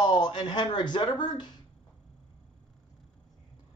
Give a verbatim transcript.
and Henrik Zetterberg.